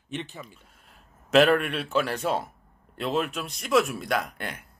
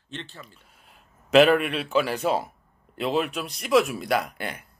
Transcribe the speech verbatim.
이렇게 합니다. 배러리를 꺼내서 요걸 좀 씹어줍니다. 예.